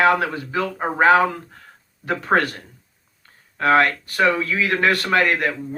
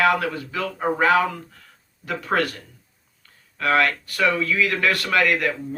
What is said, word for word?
that was built around the prison. All right, so you either know somebody that